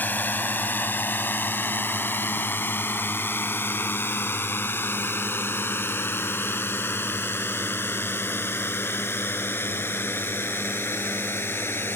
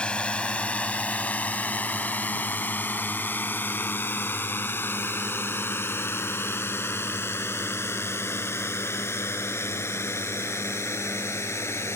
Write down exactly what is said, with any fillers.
(no speech)